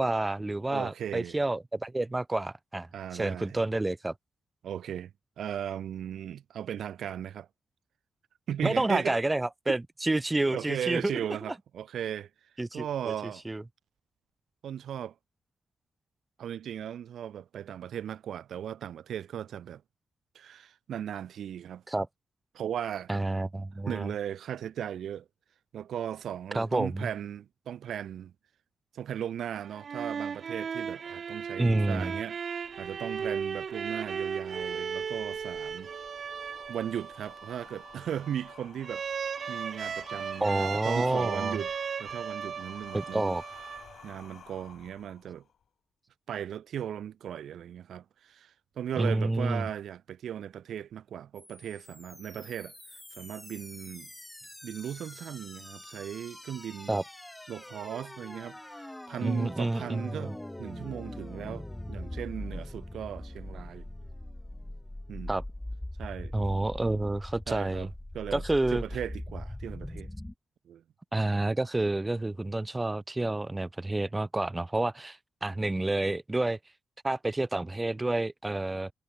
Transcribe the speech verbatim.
กว่า หรือวโอ่าเค ไปเที่ยวในประเทศมากกว่า อา อา เชไิด้ ญคุณต้นได้เลยครับ โอเค เอ่อ เอาเป็นทางการไหมครับ? ไม่ต้องทางการก็ได้ครับ เป็นชิล ๆ โอเค ชิล ชิลนะครับ ๆ โอเค กชิ็ ล ๆ แบบชิล ๆ ต้นชอบ เอาจริง ๆ แล้วต้นชอบแบบไปต่างประเทศมากกว่า แต่ว่าต่างประเทศก็จะแบบ นาน ๆ ทีครับ ครับ เพราะว่า อหนึ่ง เลา ยค่าใช้จ่ายเยอะ แล้วก็ สอง คเรราต้อง แพลรับผม น ต้อง แพลน ต้อง แพลน ล่วงหน้าเนาะ ถ้าบางประเทศที่แบบ อ่า ต้องใช้อืวีซา อย่างเงี้ย ม อาจจะต้อง แพลน แบบล่วงหน้ายาว ๆ เลย แล้วก็ สาม วันหยุดครับ ถ้าเกิด เออ มีคนที่แบบมีงานประจอ๋ำ ก็ต้องขอวันหยุด อ แล้วถ้าวันหยุดนั้นมันแนบึกมัน ออก งานมันกอง อย่างเงี้ย มันจะแบบ ไปแล้วเที่ยวแล้วมันกร่อย อะไรอย่างเงี้ยครับ ต้นก็อืเลยแบบว่าม อยากไปเที่ยวในประเทศมากกว่า เพราะประเทศสามารถ ในประเทศอะสามารถบิน บินรูตสั้น ๆ อย่างเงี้ยครับ ใช้เครื่องบิน ครับ low cost อะไรอย่างเงี้ยครับ พัน อืสองพัน ก็ ม ๆ ๆ หนึ่ง ชั่วโมงถึงแล้ว อย่างเช่น เหนือสุดก็เชียงราย อืม ครับ ใช่ อ๋อ เออ เข้าใชใ่จ ครับ ก็เลยก็คือ เที่ยวประเทศดีกว่า เที่ยวในประเทศ เออ อา ก็คือ ก็คือคุณต้นชอบเที่ยวในประเทศมากกว่าเนาะ เพราะว่า อะ หนึ่ง เลยด้วย ถ้าไปเที่ยวต่างประเทศด้วย เอ่อ